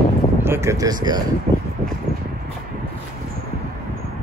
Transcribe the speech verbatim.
Look at this guy.